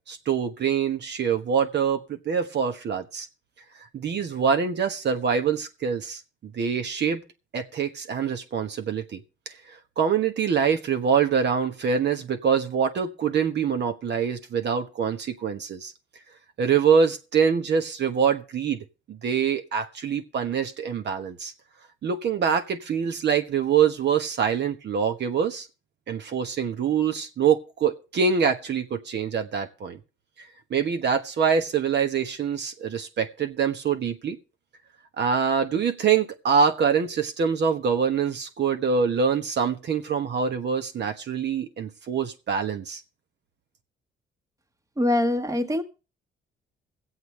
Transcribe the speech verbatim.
store grain, share water, prepare for floods. These weren't just survival skills, they shaped ethics and responsibility. Community life revolved around fairness because water couldn't be monopolized without consequences. Rivers didn't just reward greed, they actually punished imbalance. Looking back, it feels like rivers were silent lawgivers, enforcing rules no co- king actually could change at that point. Maybe that's why civilizations respected them so deeply. Uh, do you think our current systems of governance could uh, learn something from how rivers naturally enforced balance? Well, I think